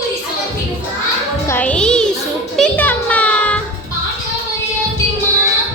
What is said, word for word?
ಕೈ ಸುಟ್ಟಿತಮ್ಮ.